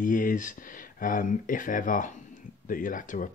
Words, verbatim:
years, um, if ever, that you'll have to